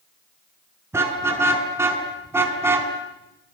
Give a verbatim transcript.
(no speech)